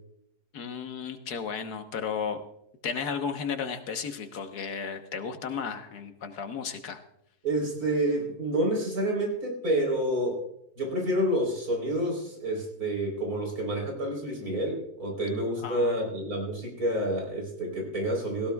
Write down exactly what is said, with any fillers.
Mm, qué bueno, pero ¿tienes algún género en específico que te gusta más en cuanto a música? Este, no necesariamente, pero yo prefiero los sonidos, este, como los que maneja tal vez Luis Miguel, o también me gusta Ah, la música, este, que tenga sonido